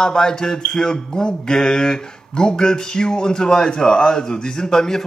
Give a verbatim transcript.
arbeitet für Google, Google View und so weiter. Also, die sind bei mir